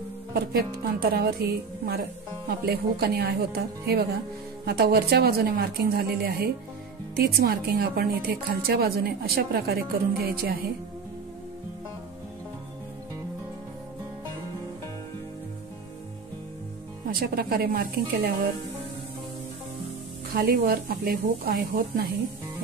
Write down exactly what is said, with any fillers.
Perfect अंतरावर ही मार आपले हुक आणि आय होतात। हे बघा, आता वरच्या बाजूने मार्किंग झालेली आहे, तीच मार्किंग आपण इथे खालच्या बाजूने अशा प्रकारे करून घ्यायची आहे। अशा प्रकारे मार्किंग केल्यावर खाली वर आपले हुक आय होत नाही।